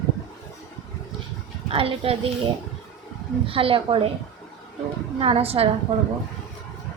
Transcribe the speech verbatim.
আলুটা দিয়ে ভালো করে একটু নাড়াচাড়া করব।